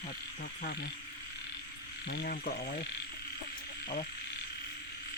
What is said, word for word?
หัดทับข้ามนะไม้งามก็เอาไว้เอาไว้